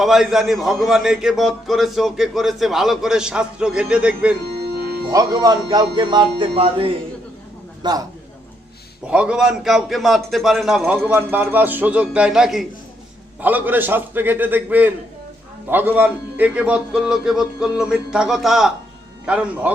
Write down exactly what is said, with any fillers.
সবাই জানি ভগবান একে বধ করেছে, ওকে করেছে। ভালো করে শাস্ত্র ঘেটে দেখবেন, ভগবান কাউকে মারতে পারে না। ভগবান কাউকে মারতে পারে না, ভগবান বারবার সুযোগ দেয় নাকি? ভালো করে শাস্ত্র ঘেটে দেখবেন, ভগবান একে বধ করলো, কে বধ করলো, মিথ্যা কথা। কারণ